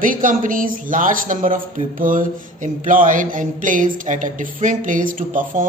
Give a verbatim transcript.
Big companies, large number of people employed and placed at a different place to perform